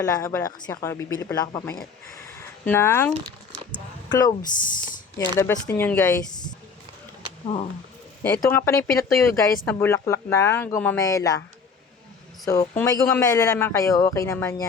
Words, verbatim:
Wala, wala kasi ako. Bibili pala ako mamaya ng cloves. Yan, the best din yun, guys. Oh. Yan, ito nga pala yung pinatuyo, guys, na bulaklak ng gumamela. So, kung may gumamela naman kayo, okay naman yan.